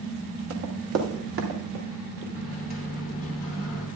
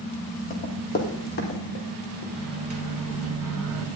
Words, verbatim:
(no speech)